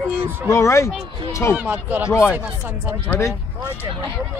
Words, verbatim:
Rory, talk, oh my God, drive. I can see my son's underwear. Ready?